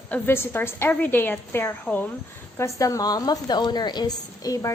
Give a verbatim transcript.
visitors every day at their home because the mom of the owner is a